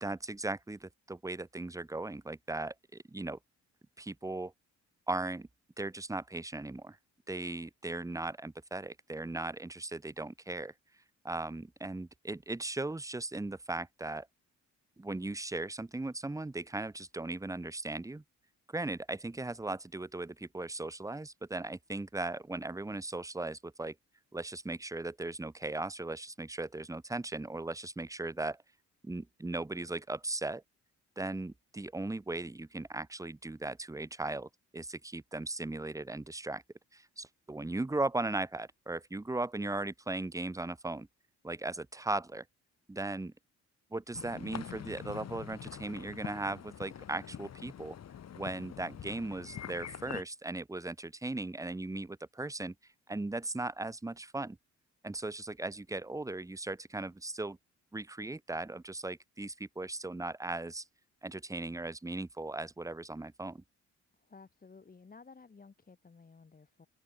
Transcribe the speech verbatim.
that's exactly the the way that things are going, like that, eh, you know, people aren't they're just not patient anymore. They they're not empathetic. They're not interested. They don't care. Um, and it it shows just in the fact that when you share something with someone, they kind of just don't even understand you. Granted, I think it has a lot to do with the way that people are socialized, but then I think that when everyone is socialized with like, let's just make sure that there's no chaos, or let's just make sure that there's no tension, or let's just make sure that n- nobody's like upset, then the only way that you can actually do that to a child is to keep them stimulated and distracted. So when you grow up on an iPad, or if you grow up and you're already playing games on a phone, like as a toddler, then what does that mean for the, the level of entertainment you're going to have with like actual people when that game was there first and it was entertaining, and then you meet with a person and that's not as much fun. And so it's just like as you get older you start to kind of still recreate that of just like these people are still not as entertaining or as meaningful as whatever's on my phone. Absolutely. And now that I have young kids on my own, they're